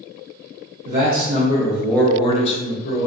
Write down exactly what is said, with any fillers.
vast number of war orders from the Pearl